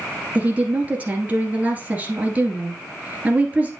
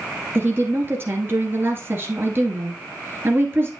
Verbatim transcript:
that he did not attend during the last session I do know, and we pres